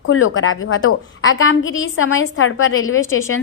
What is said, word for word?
ખુલ્લો કરાવ્યો હતો. આ કામગીરી સમય સ્થળ પર રેલવે સ્ટેશન